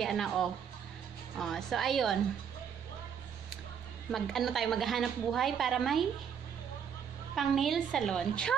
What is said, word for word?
Yan na, oh. Oh, so, ayun. Mag, ano tayo, maghahanap buhay para may pang nail salon.